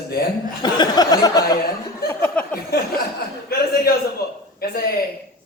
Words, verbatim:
Then, alibayan. Pero seryoso po. Kasi